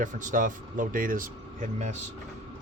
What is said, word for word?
different stuff. Low data's hit and miss.